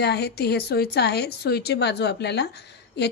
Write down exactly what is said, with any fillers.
आहे ती हे सोयीचं आहे. सोयीची बाजू आपल्याला